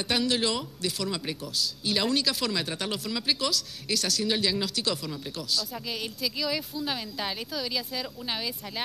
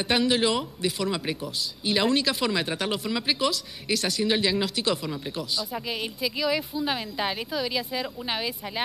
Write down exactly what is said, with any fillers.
tratándolo de forma precoz. Y la única forma de tratarlo de forma precoz es haciendo el diagnóstico de forma precoz. O sea que el chequeo es fundamental. Esto debería ser una vez al año.